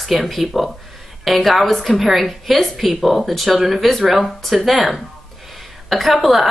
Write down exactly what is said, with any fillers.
skin people. And God was comparing his people, the children of Israel, to them. A couple of